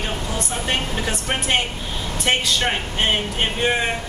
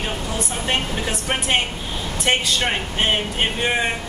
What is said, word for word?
You don't pull something, because sprinting takes strength, and if you're